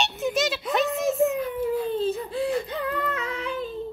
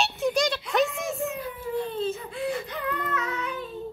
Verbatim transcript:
today the crisis.